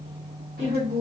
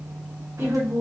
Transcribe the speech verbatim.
Favorite